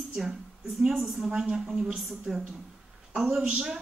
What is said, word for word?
з дня заснування університету, але вже